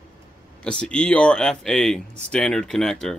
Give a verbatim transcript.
That's the E R F A standard connector.